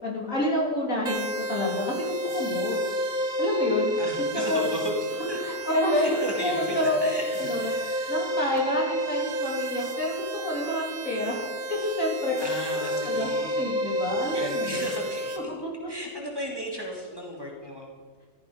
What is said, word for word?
Ano, alin ang uunahin ko talaga kasi gusto ko both. Alam mo yun? Gusto ko. Okay. Pero, ano, nang tayo, maraming tayo sa pamilya. Pero gusto ko rin maraming pera. Kasi syempre, ano, kasi, di ba? Ano ba yung nature ng work mo?